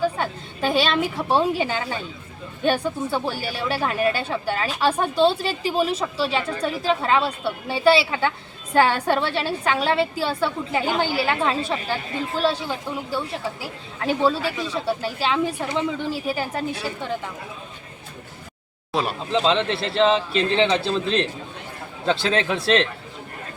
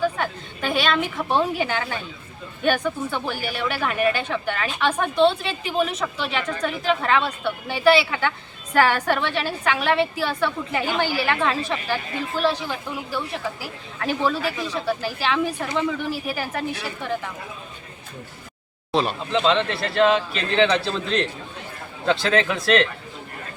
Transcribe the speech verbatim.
तर हे आम्ही खपवून घेणार नाही, हे असं तुमचं बोललेलं एवढे घाणेरड्या शब्दावर. आणि असा तोच व्यक्ती बोलू शकतो ज्याचं चरित्र खराब असतं, नाहीतर एखादा सार्वजनिक चांगला व्यक्ती असं कुठल्याही महिलेला घाण शब्दात बिलकुल अशी वर्तवणूक देऊ शकत नाही आणि बोलू देखील शकत नाही. ते आम्ही सर्व मिळून इथे त्यांचा निषेध करत आहोत. आपल्या भारत देशाच्या केंद्रीय राज्यमंत्री दक्षिणाताई खडसे